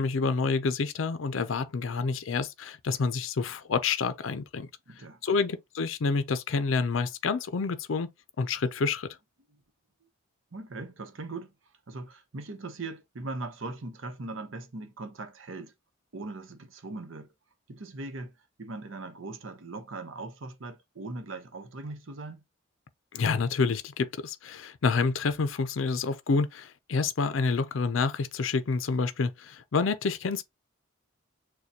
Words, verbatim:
mich über neue Gesichter und erwarten gar nicht erst, dass man sich sofort stark einbringt. Ja. So ergibt sich nämlich das Kennenlernen meist ganz ungezwungen und Schritt für Schritt. Okay, das klingt gut. Also mich interessiert, wie man nach solchen Treffen dann am besten den Kontakt hält, ohne dass es gezwungen wirkt. Gibt es Wege, wie man in einer Großstadt locker im Austausch bleibt, ohne gleich aufdringlich zu sein? Ja, natürlich, die gibt es. Nach einem Treffen funktioniert es oft gut, erstmal eine lockere Nachricht zu schicken, zum Beispiel, war nett, dich kennenzulernen.